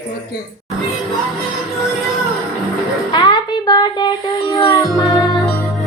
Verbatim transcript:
Okay happy birthday to you అమ్మా.